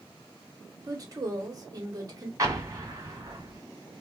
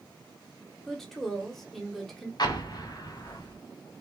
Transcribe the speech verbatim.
Put tools in good condition.